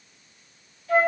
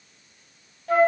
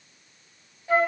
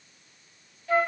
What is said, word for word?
(no speech)